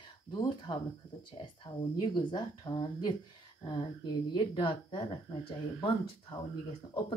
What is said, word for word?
दूर थाने खतर थावन यह गज़ा ठान दिख कि ये डाक कर रखना चाहिए बंद थावन यह गई ओपन